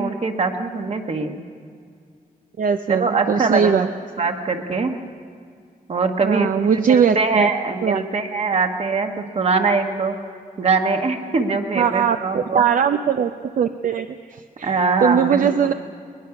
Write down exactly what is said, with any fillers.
Mood के हिसाब से सुनने चाहिए। ऐसे चलो तो अच्छा सही लगा बात। तुमसे बात करके। और कभी हाँ मुझे भी मिलते अच्छा हैं लगा। मिलते हैं आते हैं तो सुनाना एक दो गाने जो फेवरेट हाँ सॉन्ग हो। आराम से बैठ के सुनते हैं। हाँ तुम भी हाँ मुझे बिल्कुल। सुना